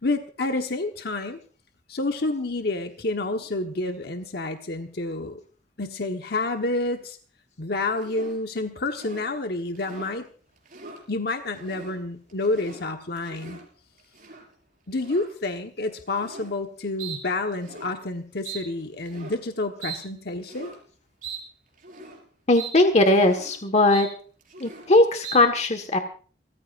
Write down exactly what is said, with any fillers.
But at the same time, social media can also give insights into, let's say, habits, values, and personality that might you might not never n- notice offline. Do you think it's possible to balance authenticity and digital presentation? I think it is, but it takes conscious effort.